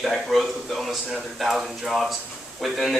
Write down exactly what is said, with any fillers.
that growth with almost another thousand jobs within the